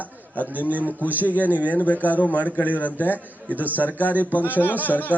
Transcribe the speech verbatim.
ಅದ್ ನಿಮ್ ನಿಮ್ ಖುಷಿಗೆ ನೀವೇನ್ ಬೇಕಾದ್ರೂ ಮಾಡ್ಕೊಳ್ಳಿವ್ರಂತೆ. ಇದು ಸರ್ಕಾರಿ ಫಂಕ್ಷನ್, ಸರ್ಕಾರ